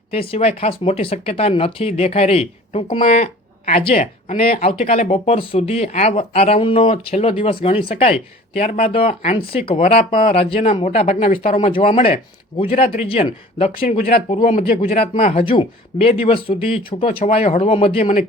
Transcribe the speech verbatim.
તે સિવાય ખાસ મોટી શક્યતા નથી દેખાઈ રહી. ટૂંકમાં આજે અને આવતીકાલે બપોર સુધી આ આ રાઉન્ડનો છેલ્લો દિવસ ગણી શકાય. ત્યારબાદ આંશિક વરાપ રાજ્યના મોટાભાગના વિસ્તારોમાં જોવા મળે. ગુજરાત રિજિયન, દક્ષિણ ગુજરાત, પૂર્વ મધ્ય ગુજરાતમાં હજુ બે દિવસ સુધી છૂટો છવાયો હળવો મધ્યમ અને